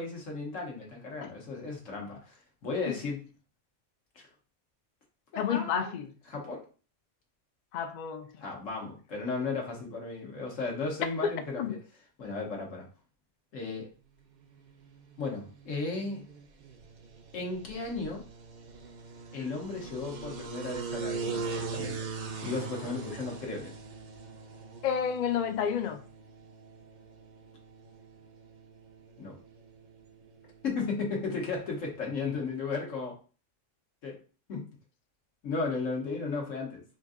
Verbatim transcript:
países orientales me están cargando, eso, eso es trampa. Voy a decir... Es muy fácil. Japón. Japón. Ah, vamos, pero no, no era fácil para mí. O sea, no soy mal en geografía. Bueno, a ver, para, para. Eh, bueno, eh, ¿en qué año el hombre llegó por primera vez a la Luna? Y yo supuestamente, pues yo no creo que... En el noventa y uno. No. Te quedaste pestañeando en el lugar como... ¿Qué? No, en el noventa y uno no, fue antes.